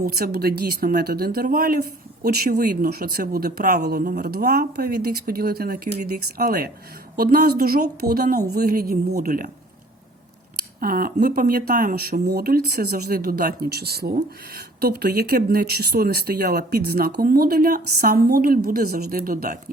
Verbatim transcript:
Це буде дійсно метод інтервалів. Очевидно, що це буде правило номер два, P від X поділити на Q від X, але одна з дужок подана у вигляді модуля. Ми пам'ятаємо, що модуль – це завжди додатнє число. Тобто, яке б не число не стояло під знаком модуля, сам модуль буде завжди додатній.